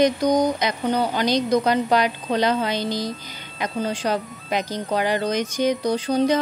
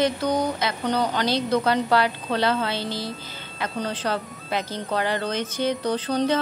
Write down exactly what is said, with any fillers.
যেহেতু এখনও অনেক দোকানপাট খোলা হয়নি, এখনও সব প্যাকিং করা রয়েছে, তো সন্ধে